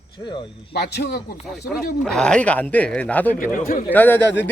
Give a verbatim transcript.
맞춰갖고 다 쓰러져 버려. 아 이거 안 돼. 나도 그래. 자자자.